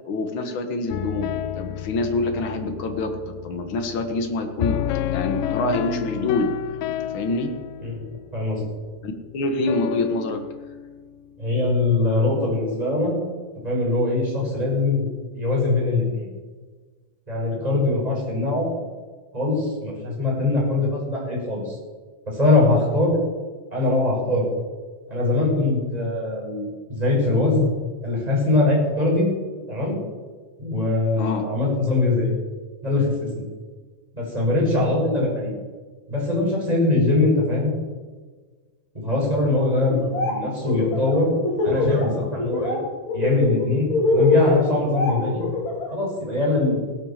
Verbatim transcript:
وفي نفس الوقت ينزل دهون. طب في ناس بيقول لك انا احب الكارديو اكتر، طب ما في نفس الوقت جسمه هيكون يعني راهي مش مشدود. انت فاهمني؟ فاهم قصدي؟ انت ايه من وجهه نظرك؟ هي النقطة بالنسبة لنا فاهم اللي هو إيه، الشخص لازم يوازن بين الاتنين. يعني الكارديو ما ينفعش تمنعه خالص، مفيش حاجة اسمها تمنع كارديو غصب عليك خالص. بس أنا لو هختار أنا لو هختار أنا زمان كنت آه، زايد في الوزن اللي خسسني إن أنا لعبت كارديو تمام، اه وعملت نظام غذائي ده اللي خسسني، بس ما بنيتش عضلات إلا بالحديد. بس ده شخص ينزل الجيم أنت فاهم، وخلاص قرر ان هو يغير من نفسه ويتطور. انا شايف بصراحه ان هو ايه، يعمل الاثنين، ولو جه على نفسه عمل نظام غذائي خلاص يبقى يعمل